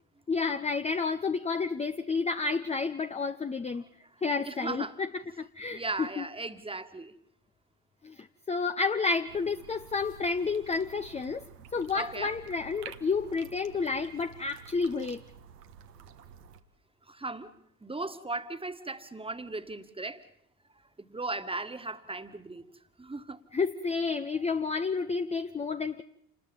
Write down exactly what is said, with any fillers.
Yeah, right. And also because it's basically the I tried but also didn't hairstyle. Yeah, yeah, exactly. So I would like to discuss some trending confessions. So what's Okay. one trend you pretend to like but actually hate? Hum, those forty-five steps morning routines, correct? Like, bro, I barely have time to breathe. Same. If your morning routine takes more than